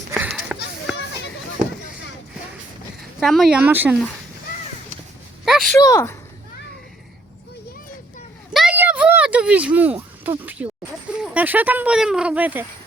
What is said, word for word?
Це моя машина. Та що? Да я воду візьму, поп'ю. Так що там будемо робити?